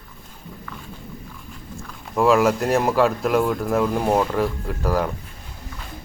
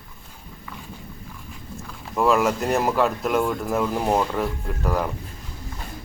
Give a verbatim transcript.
അപ്പോൾ വെള്ളത്തിന് നമുക്ക് അടുത്തുള്ള വീട്ടിൽ നിന്ന് അവിടുന്ന് മോട്ടർ ഇട്ടതാണ്.